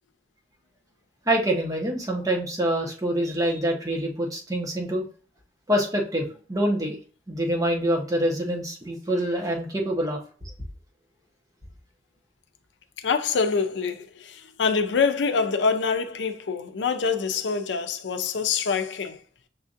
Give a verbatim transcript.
I can imagine sometimes uh, stories like that really puts things into perspective, don't they? They remind you of the resilience people and capable of. Absolutely. And the bravery of the ordinary people, not just the soldiers, was so striking.